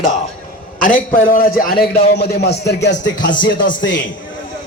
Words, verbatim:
अनेक पैलवानाची अनेक डावामध्ये मास्तरकी असते, खासियत असते.